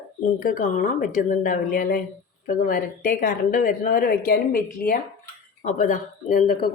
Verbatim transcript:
നിങ്ങൾക്ക് കാണാൻ പറ്റുന്നുണ്ടാവില്ല അല്ലേ? അപ്പോൾ ഇത് വരട്ടെ, കറണ്ട് വരുന്നവരെ വയ്ക്കാനും പറ്റില്ല. അപ്പോൾ ഇതാ എന്തൊക്കെ